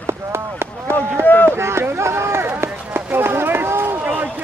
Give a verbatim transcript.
Go, go, Drew! Go, boys!